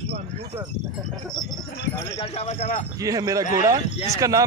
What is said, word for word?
ये है मेरा घोड़ा जिसका नाम